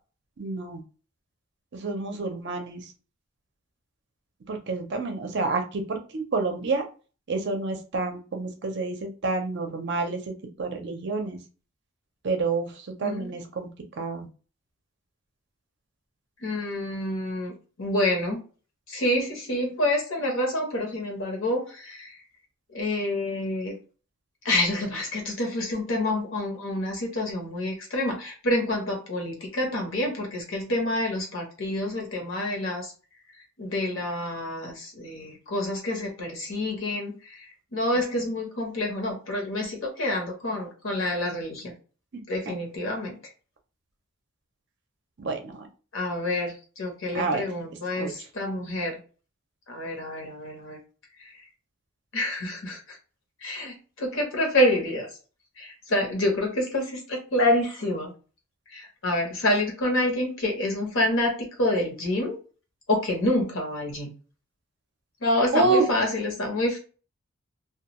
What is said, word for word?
No, esos musulmanes, porque eso también, o sea, aquí porque en Colombia eso no es tan, ¿cómo es que se dice? Tan normal ese tipo de religiones, pero uf, eso también es complicado. Mm, bueno, sí, sí, sí, puedes tener razón, pero sin embargo, eh, ay, lo que pasa es que tú te fuiste a un tema, a, un- a una situación muy extrema, pero en cuanto a política también, porque es que el tema de los partidos, el tema de las, de las eh, cosas que se persiguen, no, es que es muy complejo, no, pero yo me sigo quedando con, con la de la religión, definitivamente. Bueno, bueno, A ver, yo qué le a ver, pregunto a escucho. esta mujer. A ver, a ver, a ver, a ver. ¿Tú qué preferirías? O sea, yo creo que esta sí está clarísima. A ver, salir con alguien que es un fanático del gym o que nunca va al gym. No, está muy Uh, fácil, está muy...